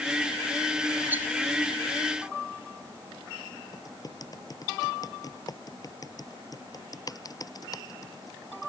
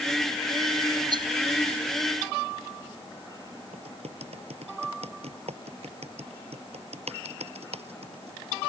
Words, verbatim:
(no speech)